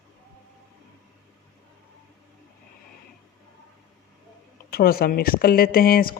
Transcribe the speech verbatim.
थोड़ा सा मिक्स कर लेते हैं इसको।